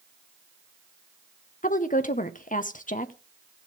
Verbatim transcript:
How will you go to work? Asked Jack.